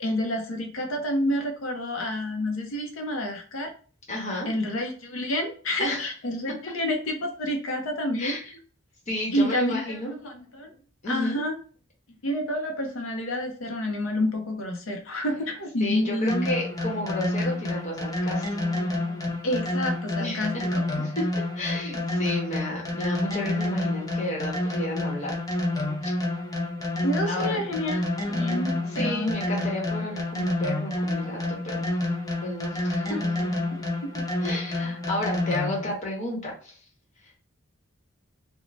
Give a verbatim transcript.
El de la suricata también me recordó a, no sé si viste Madagascar, Ajá. el rey Julien. El rey Julien es tipo suricata también. Sí, yo Y me lo también te habla imagino. un montón. Ujú. Ajá. Y tiene toda la personalidad de ser un animal un poco grosero. Sí, yo creo que como grosero tirando a sarcástico. Exacto, sarcástico. Sí, me da, me da mucha risa imaginar que de verdad pudieran hablar. Eso Ahora, sería genial también, sí, pero... me encantaría poder hablar con mi perro o con mi gato, pero pues no. Ahora te hago otra pregunta.